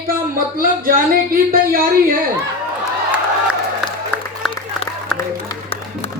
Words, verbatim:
का मतलब जाने की तैयारी है।